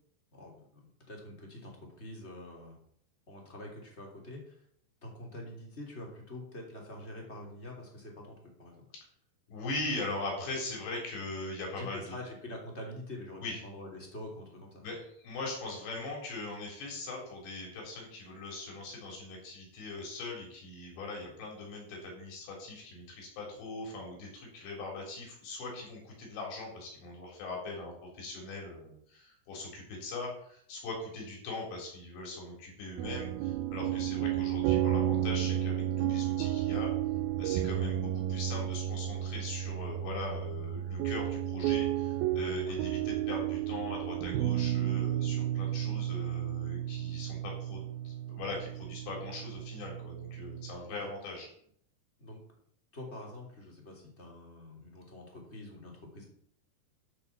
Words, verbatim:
Alors, peut-être une petite entreprise, heu, ou un travail que tu fais à côté. Ta comptabilité, tu vas plutôt peut-être la faire gérer par une I A parce que c'est pas ton truc, par exemple? Oui, alors après, c'est vrai qu'il y a pas J'ai pris mal de ça, j'ai pris la comptabilité, mais j'aurais pu oui. prendre les stocks ou un truc comme ça. Mais moi, je pense vraiment qu'en effet, ça, pour des personnes qui veulent le se lancer dans une activité, heu, seules et qui voilà, il y a plein de domaines peut-être administratifs qu'ils maîtrisent pas trop, enfin ou des trucs rébarbatifs, soit qui vont coûter de l'argent parce qu'ils vont devoir faire appel à un professionnel, heu, pour s'occuper de ça, soit coûter du temps parce qu'ils veulent s'en occuper eux-mêmes. Alors que c'est vrai qu'aujourd'hui, ben, l'avantage, c'est qu'avec tous les outils qu'il y a, bah, c'est quand même beaucoup plus simple de se concentrer sur, heu, voilà, heu, le cœur du projet, heu et d'éviter de perdre du temps à droite à gauche, heu, sur plein de choses, heu, qui sont pas prod voilà, qui produisent pas grand chose au final, quoi. Donc heu, c'est un vrai avantage. Donc, toi, par exemple, je sais pas si tu as un une auto-entreprise ou une entreprise